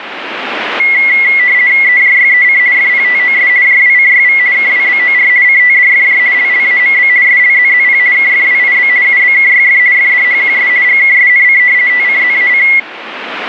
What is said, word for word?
(no speech)